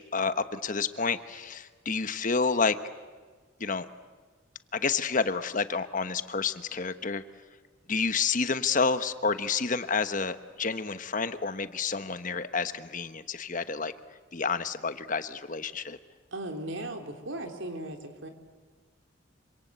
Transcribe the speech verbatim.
uh, up until this point. Do you feel like, you know, I guess if you had to reflect on, on this person's character, do you see themselves or do you see them as a genuine friend or maybe someone there as convenience if you had to like be honest about your guys' relationship? Um, now, before I seen her as a friend